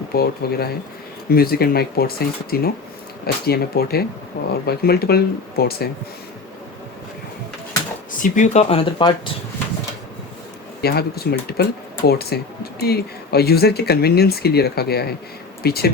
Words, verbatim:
Port वगैरह है, music and mic ports हैं ये सब तीनों, H D M I port है और बाकी मल्टीपल पोर्ट्स हैं। सी पी यू का अनदर पार्ट, यहाँ भी कुछ मल्टीपल पोर्ट्स हैं जो कि यूज़र के कन्वीनियंस के लिए रखा गया है। पीछे